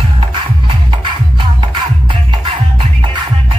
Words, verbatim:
(no speech)